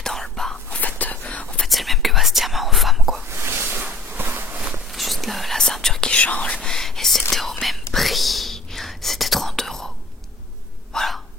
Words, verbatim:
dans le bas. En fait, euh, en fait c'est le même que Bastien mais en femme quoi. Juste la, la ceinture qui change et c'était au même prix. C'était trente euros. Voilà.